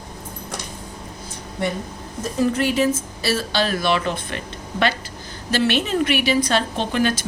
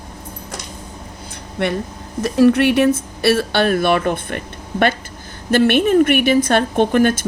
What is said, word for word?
Well, the ingredients is a lot of it, but the main ingredients are coconut